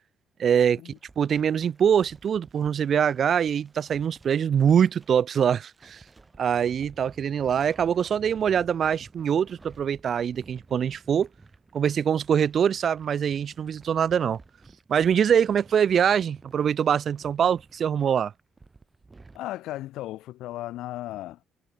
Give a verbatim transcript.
É, que, tipo, tem menos imposto e tudo, por não ser B H, e aí tá saindo uns prédios muito tops lá. Aí tava querendo ir lá, e acabou que eu só dei uma olhada mais tipo, em outros pra aproveitar a ida que a gente, quando a gente for. Conversei com os corretores, sabe? Mas aí a gente não visitou nada, não. Mas me diz aí, como é que foi a viagem? Aproveitou bastante São Paulo? O que, que você arrumou lá? Ah, cara, então, eu fui pra lá na,